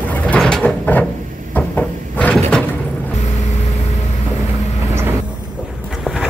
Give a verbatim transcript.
(no speech)